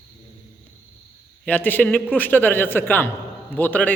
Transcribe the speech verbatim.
हे अतिशय निकृष्ट दर्जाचं काम बोत्राडे